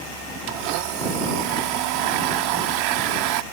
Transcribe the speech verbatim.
(no speech)